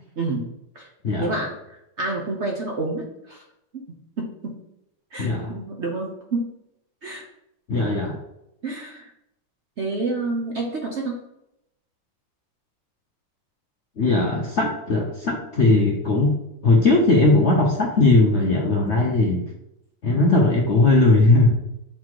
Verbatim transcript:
Ừm, nếu Dạ. mà ai mà không quen chắc là ốm đấy. Dạ. Đúng không? Dạ, dạ. Thế, ơ, em thích đọc sách không? Dạ, sách à, sách thì cũng hồi trước thì em cũng có đọc sách nhiều, mà dạo gần đây thì em nói thật là em cũng hơi lười.